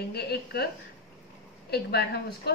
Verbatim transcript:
एक एक बार हम उसको